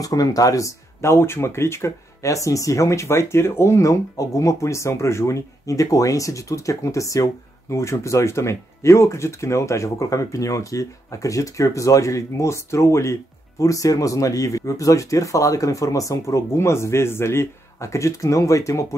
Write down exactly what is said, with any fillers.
nos comentários da última crítica é assim, se realmente vai ter ou não alguma punição para Juni em decorrência de tudo que aconteceu no último episódio também. Eu acredito que não, tá? Já vou colocar minha opinião aqui. Acredito que o episódio ele mostrou ali, por ser uma zona livre, o episódio ter falado aquela informação por algumas vezes ali, acredito que não vai ter uma punição